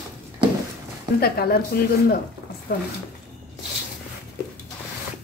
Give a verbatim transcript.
ఎంత కలర్ఫుల్గా ఉందో వస్తుంది.